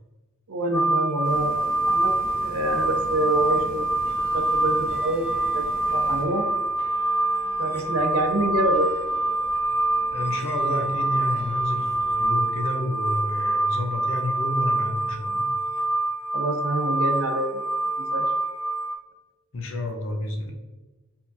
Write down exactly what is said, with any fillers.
وانا كمان والله محمد، آه، بس هو يشتغل خط بلد الأول راح عليه، فبس عايزين نتجرب. ان شاء الله اكيد يعني ننزل في يوم كده ونظبط يعني يوم وانا معاك ان شاء الله. خلاص تمام، مجهز عليه، متنساش. ان شاء الله باذن الله.